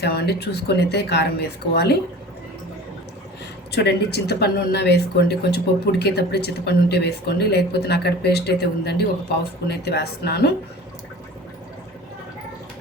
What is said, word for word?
వేసామండి, చూసుకొని అయితే కారం వేసుకోవాలి. చూడండి, చింతపండు ఉన్న వేసుకోండి, కొంచెం పప్పు ఉడికేటప్పుడే చింతపండు ఉంటే వేసుకోండి, లేకపోతే నాకు అక్కడ పేస్ట్ అయితే ఉందండి, ఒక పావు స్పూన్ అయితే వేస్తున్నాను.